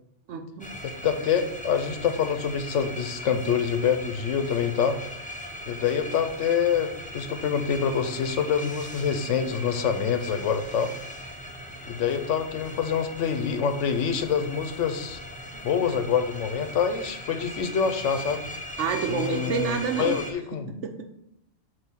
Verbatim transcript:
Uhum. Até a gente está falando sobre esses, esses cantores, Gilberto Gil também e tal. E daí eu tava até. Por isso que eu perguntei para você sobre as músicas recentes, os lançamentos agora e tal. E daí eu tava querendo fazer umas playli uma playlist das músicas boas agora do momento. Aí foi difícil de eu achar, sabe? Ah, do momento não tem nada não. A maioria com